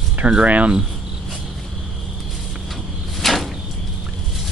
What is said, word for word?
turned around.